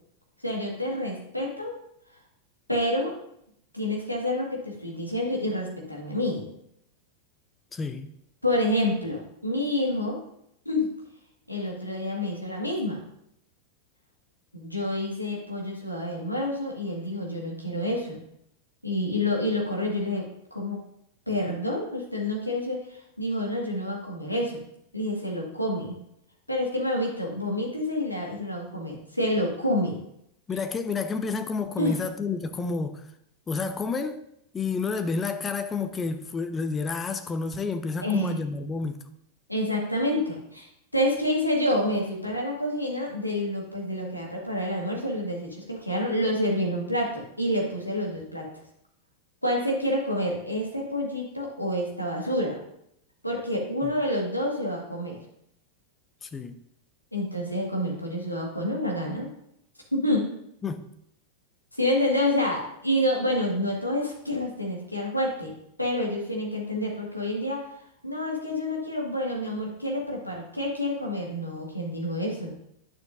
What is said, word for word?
O sea, yo te respeto, pero tienes que hacer lo que te estoy diciendo y respetarme a mí. Sí. Por ejemplo, mi hijo el otro día me hizo la misma. Yo hice pollo sudado de almuerzo y él dijo, yo no quiero eso. Y, y, lo, y lo corrió, yo le dije, ¿cómo? ¿Perdón? ¿Usted no quiere eso? Dijo, no, yo no voy a comer eso. Le dije, se lo come. Pero es que me vomito, vomítese y, la, y se lo hago comer. Se lo come. Mira que, mira que empiezan como con esa tónica, como, o sea, comen y uno les ve la cara como que fue- les diera asco, no sé, y empieza como a Eh, llamar vómito. Exactamente. Entonces, ¿qué hice yo? Me fui para la cocina de lo, pues, de lo que había preparado el almuerzo, los desechos que quedaron, los serví en un plato y le puse los dos platos. ¿Cuál se quiere comer? ¿Este pollito o esta basura? Porque uno de los dos se va a comer. Sí. Entonces se comió el pollo sudado con una gana. ¿Sí me entiendes? O sea, y no- bueno, no todo es que las tenés que dar fuerte, pero ellos tienen que entender, porque hoy en día, no, es que yo no quiero, bueno, mi amor, ¿qué le preparo? ¿Qué quiere comer? No, ¿quién dijo eso?